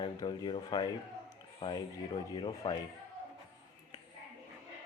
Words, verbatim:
five zero zero five five zero zero five.